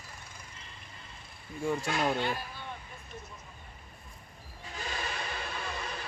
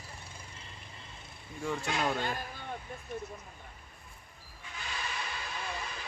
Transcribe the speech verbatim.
இது ஒரு சின்ன ஒரு